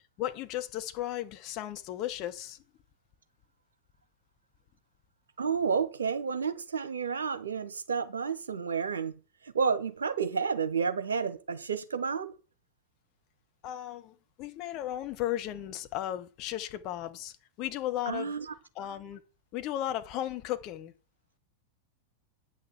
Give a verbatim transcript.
What you just described sounds delicious. Oh, okay. Well, next time you're out, you got to stop by somewhere and, well, you probably have. Have you ever had a, a shish kebab? Um, we've made our own versions of shish kebabs. We do a lot of Ah, um, we do a lot of home cooking.